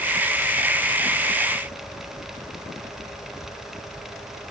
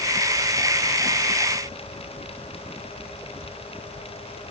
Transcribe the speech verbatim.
(no speech)